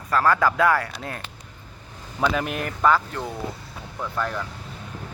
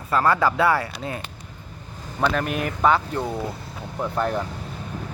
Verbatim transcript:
สามารถดับได้อันนี้มันจะมีปลั๊กอยู่ผมเปิดไฟก่อน